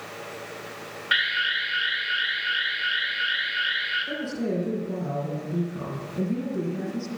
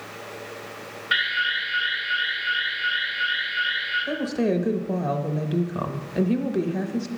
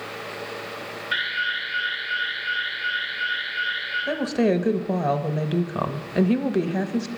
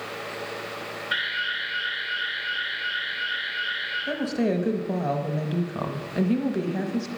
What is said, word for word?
I will stay a good while when they do come, and he will be half as